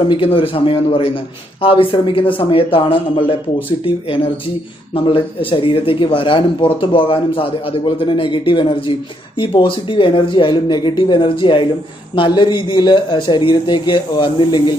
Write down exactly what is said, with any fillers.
വിശ്രമിക്കുന്ന ഒരു സമയം എന്ന് പറയുന്നത്. ആ വിശ്രമിക്കുന്ന സമയത്താണ് നമ്മളുടെ പോസിറ്റീവ് എനർജി നമ്മളുടെ ശരീരത്തേക്ക് വരാനും പുറത്തു പോകാനും സാധ്യത. അതുപോലെ തന്നെ നെഗറ്റീവ് എനർജി, ഈ പോസിറ്റീവ് എനർജി ആയാലും നെഗറ്റീവ് എനർജി ആയാലും നല്ല രീതിയിൽ ശരീരത്തേക്ക് വന്നില്ലെങ്കിൽ